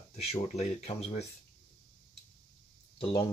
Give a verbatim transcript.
the short lead it comes with, the long